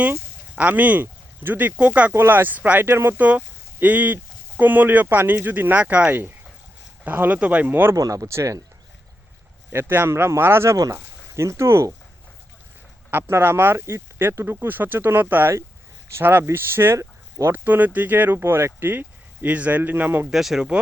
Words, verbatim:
আমি যদি কোকা কোলা স্প্রাইটের মতো এই কোমলীয় পানি যদি না খাই তাহলে তো ভাই মরবো না, বুঝছেন? এতে আমরা মারা যাব না। কিন্তু আপনার আমার এতটুকু সচেতনতায় সারা বিশ্বের অর্থনৈতিকের উপর একটি ইসরায়েল নামক দেশের উপর